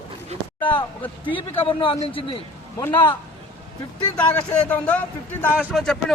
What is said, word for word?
ఒక తీపి కబుర్ను అందించింది. మొన్న ఫిఫ్టీన్త్ ఆగస్ట్ ఏదైతే ఉందో ఫిఫ్టీన్త్ ఆగస్ట్ లో చెప్పిన